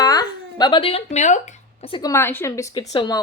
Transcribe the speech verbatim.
Ah, Baba, do you want milk? Kasi kumain siya ng biscuit sa wow.